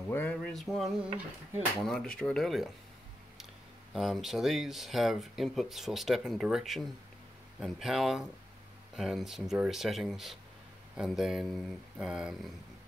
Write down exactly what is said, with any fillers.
Where is one? Here's one I destroyed earlier. Um, so these have inputs for step and direction and power and some various settings, and then um,